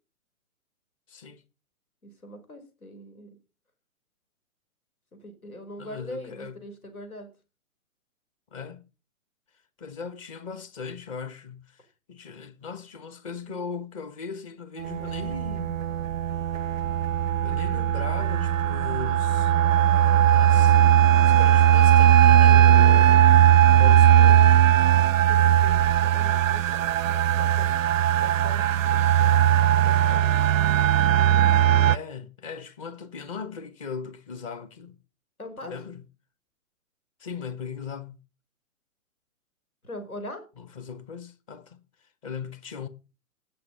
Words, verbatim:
Sim. Isso é uma coisa, tem... Eu não Ah, mas eu guardei, quero. gostaria de ter guardado. É? Pois é, eu tinha bastante, eu acho. E tinha- Nossa, tinha umas coisas que eu, que eu vi assim no vídeo que eu nem, eu nem lembrava, tipo, os. Nossa, os caras tinham umas tampinhas no, no Bob Esponja. Sim, sim. É, então, bastante. Pode falar. Pode falar. É, é tipo uma tampinha. Não lembro pra que que eu, pra que que eu usava aquilo. É um tacho Lembra? Sim, mas pra que que eu usava? pra olhar? Vou fazer alguma coisa? Ah, tá. Eu lembro que tinha um.